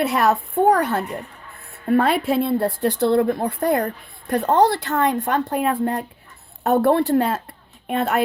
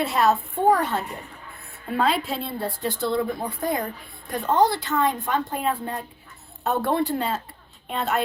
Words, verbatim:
have four hundred. In my opinion, that's just a little bit more fair, because all the time, if I'm playing as mech, I'll go into mech, and I